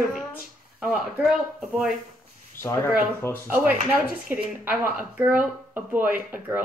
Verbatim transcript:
of each. I want a girl, a boy, so I a got girl. The closest. Oh wait, no, just kidding. I want a girl, a boy, a girl.